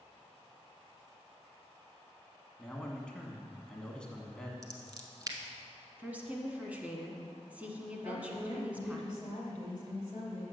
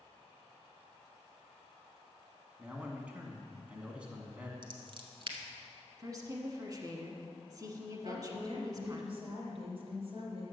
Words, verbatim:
Now when returning, I noticed on the bed. First came the refrigerator, seeking adventure through his past.